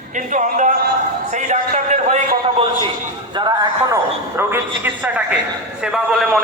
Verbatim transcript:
কিন্তু আমরা সেই ডাক্তারদের হয়েই কথা বলছি যারা এখনো রোগীর চিকিৎসাটাকে সেবা বলে মনে